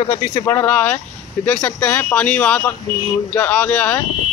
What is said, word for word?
गति से बढ़ रहा है। देख सकते हैं पानी वहाँ तक आ गया है।